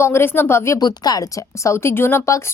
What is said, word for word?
કોંગ્રેસનો ભવ્ય ભૂતકાળ છે. સૌથી જૂનો પક્ષ